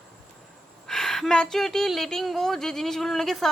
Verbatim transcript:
maturity, letting go, যে জিনিসগুলো নাকি